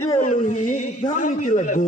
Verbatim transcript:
Wallahi, dami kila go.